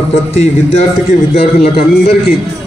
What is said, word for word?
ప్రతి విద్యార్థికి విద్యార్థులకు అందరికీ